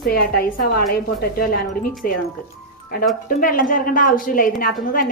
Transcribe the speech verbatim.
ചെയ്യാട്ടോ. ഈ സവാളയും പൊട്ടറ്റോ എല്ലാം കൂടി മിക്സ് ചെയ്യാം നമുക്ക്. കണ്ട ഒട്ടും വെള്ളം ചേർക്കേണ്ട ആവശ്യമില്ല. ഇതിനകത്തുനിന്ന് തന്നെ